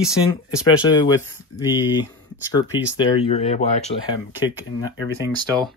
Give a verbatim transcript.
decent, especially with the skirt piece there. You're able to actually have them kick and everything still.